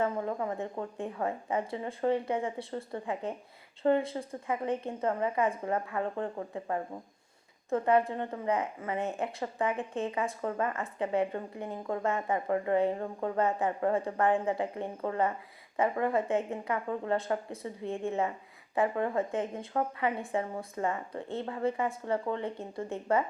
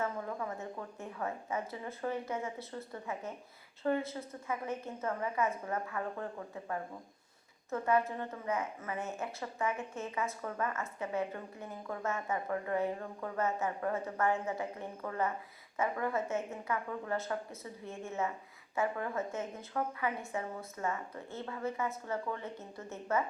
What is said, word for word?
বাধ্যতামূলক আমাদের করতেই হয়। তার জন্য শরীরটা যাতে সুস্থ থাকে, শরীর সুস্থ থাকলেই কিন্তু আমরা কাজগুলো ভালো করে করতে পারবো। তো তার জন্য তোমরা মানে এক সপ্তাহ আগে থেকে কাজ করবা। আজকে বেডরুম ক্লিনিং করবা, তারপর ড্রয়িং রুম করবা, তারপর হয়তো বারান্দাটা ক্লিন করলা, তারপরে হয়তো একদিন কাপড়গুলো সব কিছু ধুয়ে দিলা, তারপরে হয়তো একদিন সব ফার্নিচার মুছলা। তো এইভাবে কাজগুলো করলে কিন্তু দেখবা